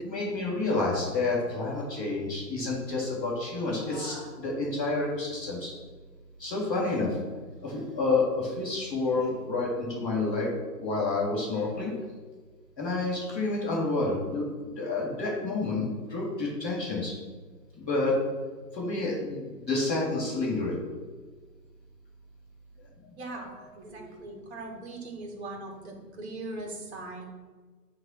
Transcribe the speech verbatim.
It made me realize that climate change isn't just about humans, it's the entire ecosystems. So funny enough, a, f- uh, a fish swarmed right into my leg while I was snorkeling, and I screamed underwater. The, the, that moment broke the tensions, but for me, the sadness lingered. Yeah, exactly. Coral bleaching is one of the clearest signs